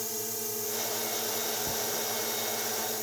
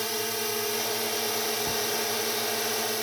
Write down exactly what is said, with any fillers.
(no speech)